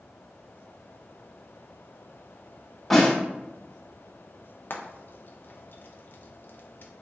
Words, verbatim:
(no speech)